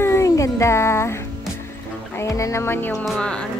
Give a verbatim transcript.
Ay, ang ganda. Ayan na naman yung mga